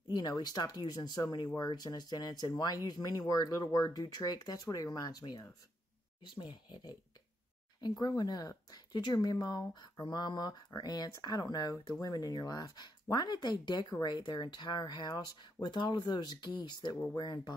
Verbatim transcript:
you know, he stopped using so many words in a sentence. And why use many word, little word, do trick? That's what it reminds me of. Gives me a headache. And growing up, did your mama or mama or aunts, I don't know, the women in your life, why did they decorate their entire house with all of those geese that were wearing